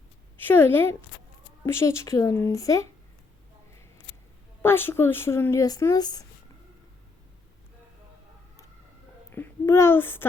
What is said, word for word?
Şöyle bir şey çıkıyor önünüze. Başlık oluşturun diyorsunuz. Brawl Stars